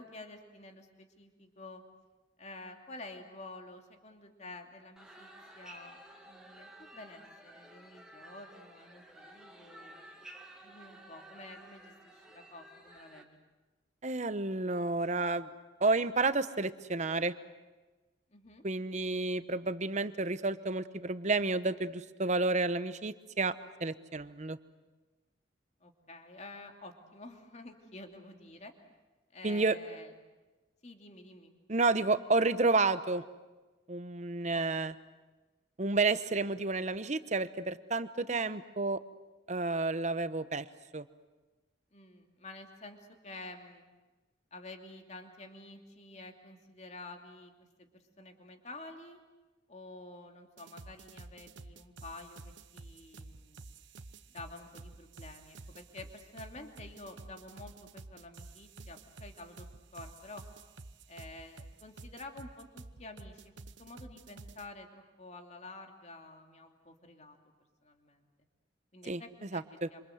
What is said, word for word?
chiederti nello specifico eh, qual è il ruolo secondo te dell'amicizia nel tuo benessere ogni giorno, emotivo? Dimmi un po' come, come gestisci la cosa, come la vedi? E allora, ho imparato a selezionare, Mhm. quindi probabilmente ho risolto molti problemi, ho dato il giusto valore all'amicizia selezionando. Okay, ehm, ottimo, anch'io devo dire. Quindi io Ehm sì, dimmi, dimmi. no, dico, ho ritrovato un eh, Ottimo. un benessere emotivo nell'amicizia perché per tanto tempo, uhm, l'avevo perso. Mh, ma nel senso che, mhmm, avevi tanti amici e consideravi queste persone come tali o, non so, magari ne avevi un paio che ti, mhmm, davano un po' di problemi, ecco. Perché personalmente io davo molto peso all'amicizia, per carità lo do tuttora, però, ehm, consideravo un po' tutti amici e questo modo di pensare troppo alla larga mi ha un po' fregato personalmente. Quindi a te Sì, cos'è che ti esatto. ha